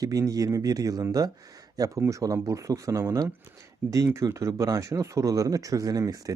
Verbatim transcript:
iki bin yirmi bir yılında yapılmış olan bursluluk sınavının din kültürü branşının sorularını çözelim istedik.